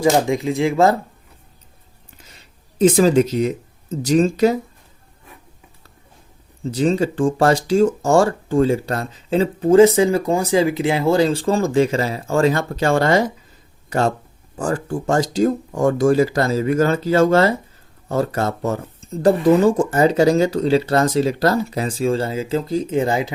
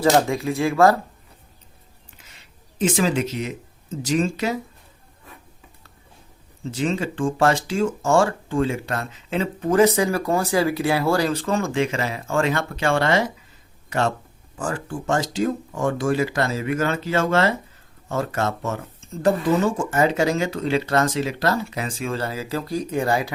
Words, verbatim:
जरा देख लीजिए एक बार, इसमें देखिए जिंक जिंक टू पॉजिटिव और टू इलेक्ट्रॉन, यानी पूरे सेल में कौन सी अभिक्रियाएं हो रही हैं उसको हम लोग देख रहे हैं। और यहाँ पर क्या हो रहा है, कॉपर टू पॉजिटिव और दो इलेक्ट्रॉन ये भी ग्रहण किया हुआ है और कॉपर। जब दोनों को ऐड करेंगे तो इलेक्ट्रॉन से इलेक्ट्रॉन कैंसिल हो जाएंगे, क्योंकि ये राइट